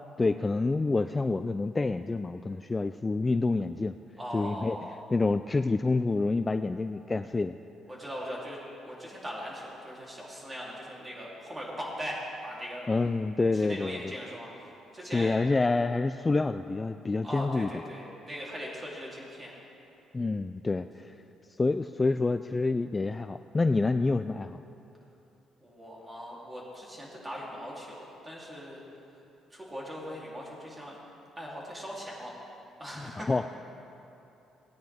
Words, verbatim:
对，可能我像我可能戴眼镜嘛，我可能需要一副运动眼镜，就是因为哦，那种肢体冲突容易把眼睛给干碎了。我知道，我知道，就是我之前打篮球，就是像小斯那样的，就是那个后面有个绑带，把那个嗯，对是那种眼对对对镜是吗？之前对，而且还是塑料的，比较比较坚啊，对固一点。对对，那个还得特制的镜片。嗯，对，所以所以说其实也还好。那你呢？你有什么爱好？我吗？我之前是打羽毛球，但是出国之后发现羽毛球这项爱好太烧钱了。哦，